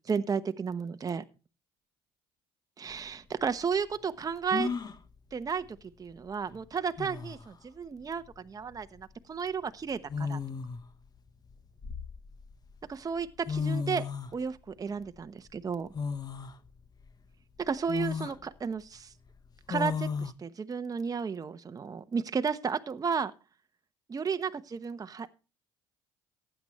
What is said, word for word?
全体的なもので。だからそういうことを考えてない時っていうのは、もうただ単にその自分に似合うとか似合わないじゃなくて、この色が綺麗だからとか、なんかそういった基準でお洋服を選んでたんですけど、なんかそういうそのかあのすカラーチェックして自分の似合う色をその見つけ出した後は、よりなんか自分がは